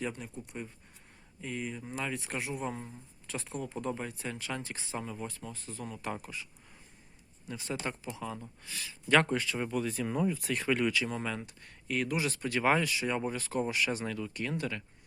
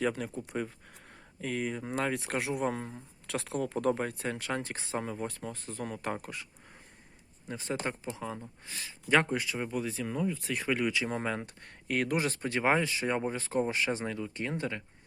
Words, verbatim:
я б не купив. І навіть скажу вам, частково подобається Enchantix саме восьмого сезону також. Не все так погано. Дякую, що ви були зі мною в цей хвилюючий момент. І дуже сподіваюся, що я обов'язково ще знайду кіндери.